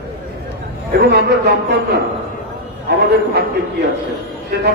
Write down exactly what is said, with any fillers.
এবং আমরা জানতাম না আমাদের ভাগ্যে কি আছে।